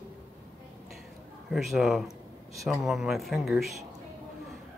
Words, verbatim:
Here's uh, some on my fingers.